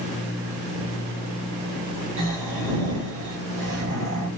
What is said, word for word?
(no speech)